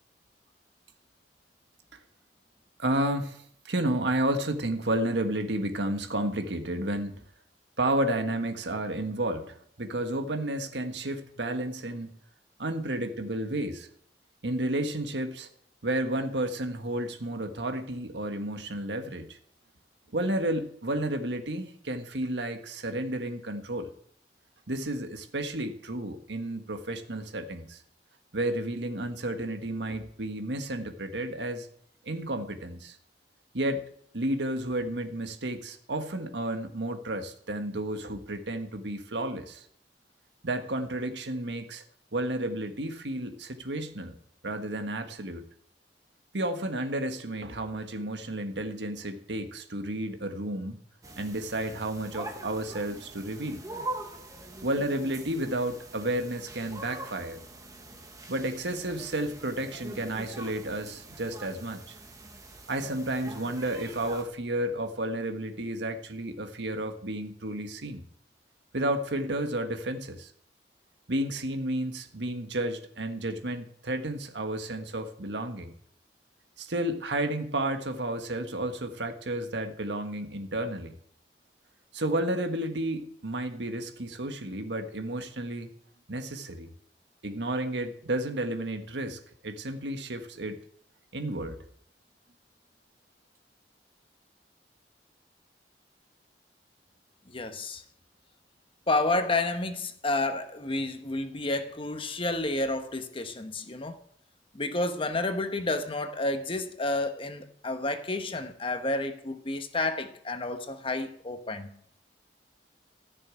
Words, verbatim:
Uh, you know, I also think vulnerability becomes complicated when power dynamics are involved because openness can shift balance in unpredictable ways. In relationships where one person holds more authority or emotional leverage, Vulneral- vulnerability can feel like surrendering control. This is especially true in professional settings, where revealing uncertainty might be misinterpreted as incompetence. Yet, leaders who admit mistakes often earn more trust than those who pretend to be flawless. That contradiction makes vulnerability feel situational rather than absolute. We often underestimate how much emotional intelligence it takes to read a room and decide how much of ourselves to reveal. Vulnerability without awareness can backfire, but excessive self protection can isolate us just as much. I sometimes wonder if our fear of vulnerability is actually a fear of being truly seen, without filters or defenses. Being seen means being judged, and judgment threatens our sense of belonging. Still, hiding parts of ourselves also fractures that belonging internally. So, vulnerability might be risky socially, but emotionally necessary. Ignoring it doesn't eliminate risk, it simply shifts it inward. Yes. Power dynamics are we will be a crucial layer of discussions, you know, because vulnerability does not exist uh, in a vacation uh, where it would be static and also high open.